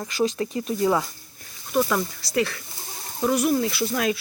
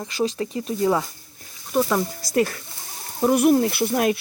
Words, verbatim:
Так щось такі то діла. Хто там з тих розумних, що знають,